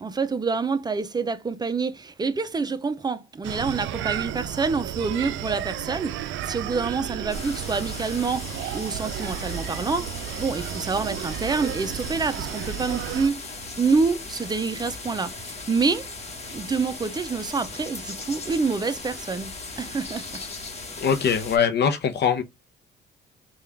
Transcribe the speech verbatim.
En fait, au bout d'un moment, tu as essayé d'accompagner. Et le pire, c'est que je comprends. On est là, on accompagne une personne, on fait au mieux pour la personne. Si au bout d'un moment, ça ne va plus, que ce soit amicalement ou sentimentalement parlant, bon, il faut savoir mettre un terme et stopper là. Parce qu'on ne peut pas non plus, nous, se dénigrer à ce point-là. Mais, de mon côté, je me sens après, du coup, une mauvaise personne. Ok, ouais, non, je comprends.